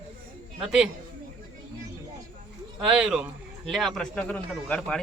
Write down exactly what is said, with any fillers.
નથી. એ રોમ લે આ પ્રશ્ન કરું તને ઉગાડ પાડી